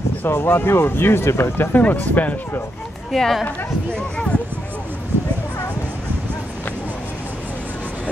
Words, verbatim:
So a lot of people have used it, but it definitely looks Spanish built. Yeah.